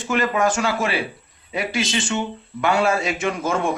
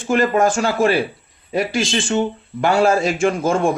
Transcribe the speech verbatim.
স্কুলে পড়াশোনা করে একটি শিশু বাংলার একজন গর্ব।